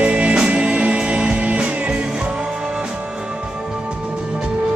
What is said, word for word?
(no speech)